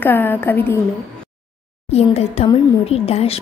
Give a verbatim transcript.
க கவிதையிலும் எங்கள் தமிழ் மொழி டேஷ்